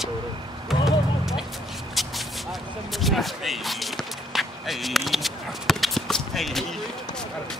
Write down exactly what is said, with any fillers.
Hey. Hey. Hey.